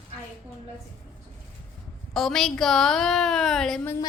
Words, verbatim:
आयफोनलाच. Oh my God, मग